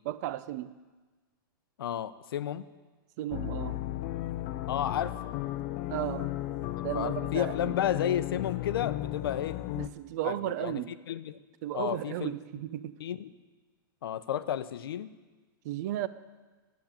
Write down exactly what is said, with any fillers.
اتوقع على سيمو. اه سيموم. سيموم اه. اه عارف. اه ده عارف. البطل في بتاع. افلام بقى زي سيموم كده بتبقى ايه. بس بتبقى اوفر يعني قوي. في فيلم. بتبقى اه اوفر في قوي. فيلم سجين. اه اتفرجت على سجين. جينا.